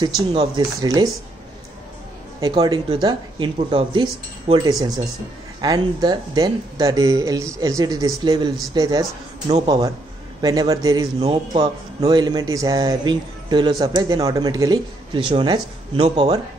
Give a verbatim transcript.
switching of this relays according to the input of these voltage sensors, and the, then the L C D display will display as no power. Whenever there is no no element is having twelve volt supply, then automatically it will shown as no power